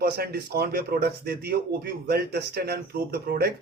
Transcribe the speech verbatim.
Percent discount पे products देती है, वो भी well tested and proved product.